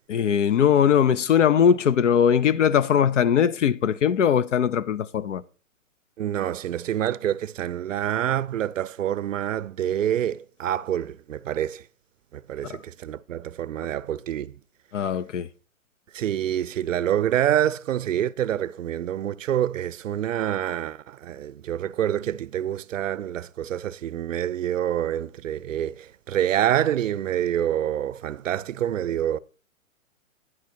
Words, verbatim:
Eh, no, no, me suena mucho, pero ¿en qué plataforma está? ¿En Netflix, por ejemplo, o está en otra plataforma? No, si no estoy mal, creo que está en la plataforma de Apple, me parece. Me parece que está en la plataforma de Apple T V. Ah, ok. Si, si la logras conseguir, te la recomiendo mucho. Es una... eh, Yo recuerdo que a ti te gustan las cosas así medio entre eh, real y medio fantástico, medio